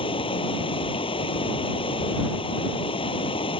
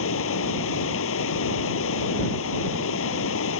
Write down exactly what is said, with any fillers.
(no speech)